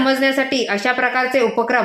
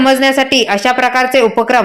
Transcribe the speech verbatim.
समजण्यासाठी अशा प्रकारचे उपक्रम